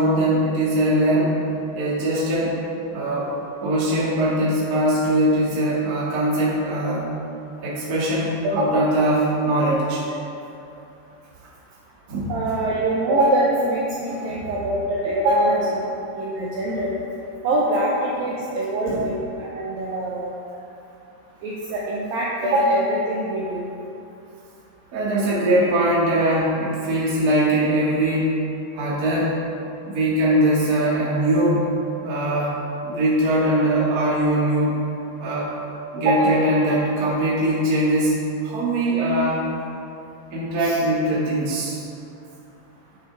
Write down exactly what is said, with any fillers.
Then it is a land, a just uh, ocean, but that is vast. It is a uh, concept uh, expression of the knowledge. Uh, you know, that makes me think about the technology in a general, how rapidly it's evolving and uh, it's uh, impacting everything we do. Uh, that's a great point. Uh, it feels like in every other weekend there's a, a new uh, breakthrough and uh, or you new uh, gadget and that completely changes how we uh, interact with the things.